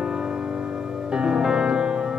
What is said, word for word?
(no speech)